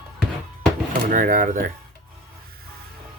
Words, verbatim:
Coming right out of there.